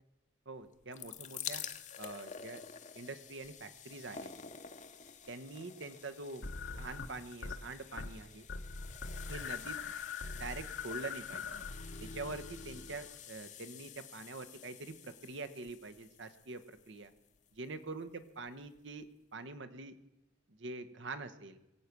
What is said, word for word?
हो, ज्या मोठ्या-मोठ्या अ, ज्या इंडस्ट्री आणि फॅक्टरीज आहेत, त्यांनी त्यांचा जो घाण पाणी आहे, सांडपाणी आहे, हे नदीत डायरेक्ट सोडलं नाही पाहिजे. त्याच्यावरती त्यांच्या अ, त्यांनी त्या पाण्यावरती काहीतरी प्रक्रिया केली पाहिजे, शासकीय प्रक्रिया. जेणेकरून त्या पाणीची पाणीमधली जे घाण असेल